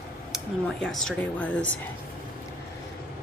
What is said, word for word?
And what yesterday was